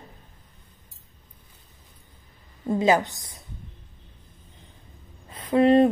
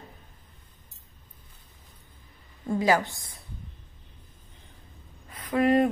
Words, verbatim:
blouse, full